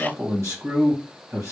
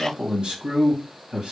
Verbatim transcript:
buckle and screw have